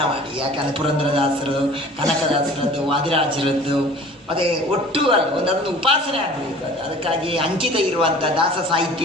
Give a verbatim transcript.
ಯಾಕಂದ್ರೆ ಪುರಂದರದಾಸರು, ಕನಕದಾಸರದ್ದು, ವಾದಿರಾಜರದ್ದು, ಮತ್ತೆ ಒಟ್ಟು ಅಲ್ಲ ಒಂದೊಂದು ಉಪಾಸನೆ ಆಗಬೇಕು. ಅದಕ್ಕಾಗಿ ಅಂಕಿತ ಇರುವಂಥ ದಾಸ ಸಾಹಿತ್ಯ